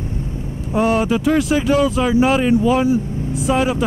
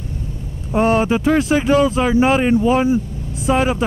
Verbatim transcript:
Uh, the turn signals are not in one side of the